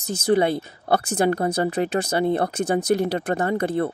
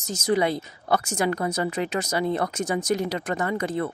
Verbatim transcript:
शिशुलाई oxygen कन्सन्ट्रेटर्स अनि oxygen cylinder प्रदान गरियो।